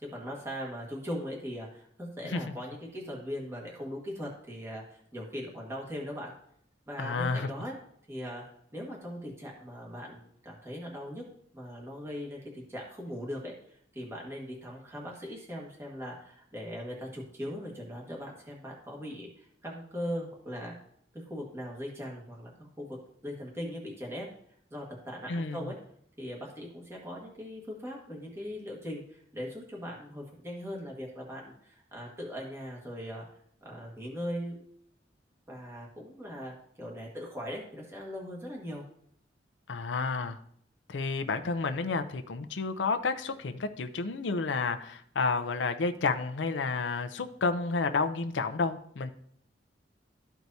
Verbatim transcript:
Chứ còn massage mà chung chung ấy thì, à, nó sẽ là có những cái kỹ thuật viên mà lại không đúng kỹ thuật thì, à, nhiều khi lại còn đau thêm đó bạn. Và bên cạnh À. đó ấy, thì, à, nếu mà trong tình trạng mà bạn cảm thấy là đau nhức mà nó gây nên cái tình trạng không ngủ được ấy, thì bạn nên đi thăm khám bác sĩ xem xem là để người ta chụp chiếu rồi chẩn đoán cho bạn xem bạn có bị căng cơ hoặc là cái khu vực nào dây chằng hoặc là các khu vực dây thần kinh ấy bị chèn ép do tập tạ nặng hay không ấy. Ừm. Thì, à, bác sĩ cũng sẽ có những cái phương pháp và những cái liệu trình để giúp cho bạn hồi phục nhanh hơn là việc là bạn, à, tự ở nhà rồi, ờ, ờ, nghỉ ngơi và cũng là, kiểu, để tự khỏi đấy thì nó sẽ lâu hơn rất là nhiều. À, thì bản thân mình á nha, thì cũng chưa có các xuất hiện các triệu chứng như là, à, gọi là, dây chằng hay là sút cân hay là đau nghiêm trọng đâu, mình